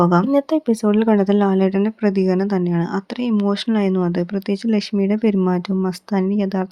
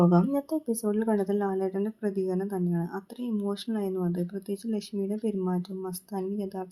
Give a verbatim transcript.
പോകാം. ഇന്നത്തെ എപ്പിസോഡിൽ കണ്ടത് ലാലേട്ടൻ്റെ പ്രതികരണം തന്നെയാണ്. അത്ര ഇമോഷണൽ ആയിരുന്നു അത്. പ്രത്യേകിച്ച് ലക്ഷ്മിയുടെ പെരുമാറ്റവും മസ്താനിയുടെ യഥാർത്ഥ